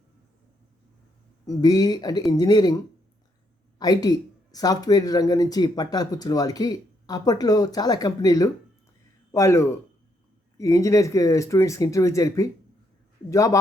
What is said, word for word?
B అంటే engineering, IT, software రంగం నుంచి పట్టాలు పుచ్చుకున్న వాళ్ళకి అప్పట్లో చాలా కంపెనీలు వాళ్ళు ఈ ఇంజనీర్ స్టూడెంట్స్కి ఇంటర్వ్యూ జరిపి జాబ్